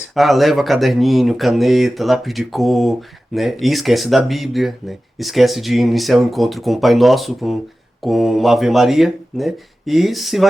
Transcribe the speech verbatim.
Ah, leva caderninho, caneta, lápis de cor, né? E esquece da Bíblia, né? Esquece de iniciar o encontro com o Pai Nosso, com, com Ave Maria, né? E se vai